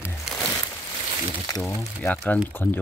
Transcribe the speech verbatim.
이것도 약간 건조